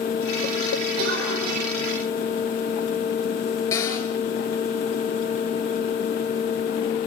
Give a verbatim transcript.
(no speech)